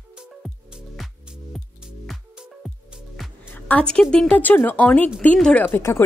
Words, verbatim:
আজকের দিনটার জন্য অনেক দিন ধরে অপেক্ষা